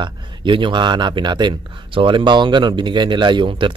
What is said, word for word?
Yun yung hahanapin natin. So, halimbawa ganun, binigay nila yung thirty